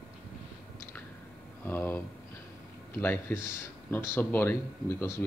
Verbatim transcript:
Uh, life is not so boring because we